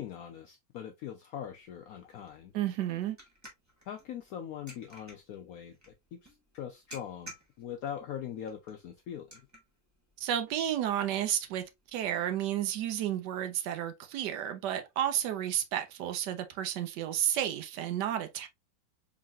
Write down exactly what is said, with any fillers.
being honest, but it feels harsh or unkind. Mm-hmm. How can someone be honest in a way that keeps trust strong without hurting the other person's feelings? So, being honest with care means using words that are clear, but also respectful so the person feels safe and not attacked.